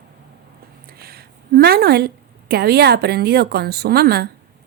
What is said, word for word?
Manuel, que había aprendido con su mamá,